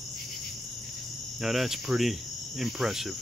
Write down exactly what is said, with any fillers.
Now that's pretty impressive.